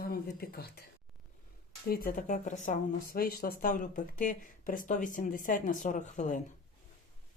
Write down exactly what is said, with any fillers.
Випікати. Дивіться, така краса у нас вийшла. Ставлю пекти при сто вісімдесят на сорок хвилин.